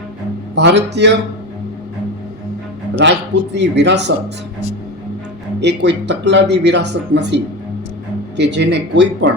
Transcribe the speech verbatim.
ભારતીય રાજપૂતની વિરાસત એ કોઈ તકલાદી વિરાસત નથી કે જેને કોઈ પણ